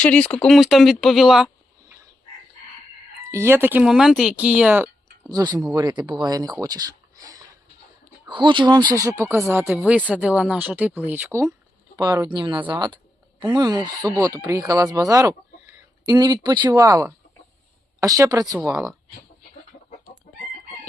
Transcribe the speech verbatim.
що різко комусь там відповіла. Є такі моменти, які я зовсім говорити, буває, не хочеш. Хочу вам ще що показати. Висадила нашу тепличку пару днів назад. По-моєму, в суботу приїхала з базару і не відпочивала, а ще працювала.